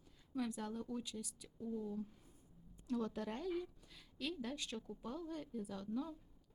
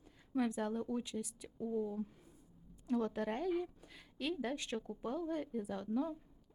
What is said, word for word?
Ми взяли участь у лотереї і дещо купили, і заодно